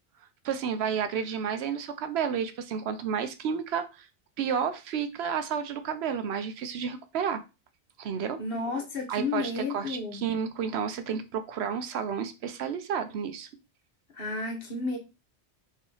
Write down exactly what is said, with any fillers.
Tipo assim, vai agredir mais ainda o seu cabelo. E, tipo assim, quanto mais química, pior fica a saúde do cabelo, mais difícil de recuperar. Entendeu? Nossa, que Aí pode ter corte medo. químico, então você tem que procurar um salão especializado nisso. Ah, que medo.